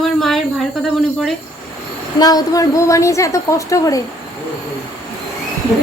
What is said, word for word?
আমার মায়ের ভাইয়ের কথা মনে পড়ে না, ও তোমার বউ বানিয়েছে এত কষ্ট করে।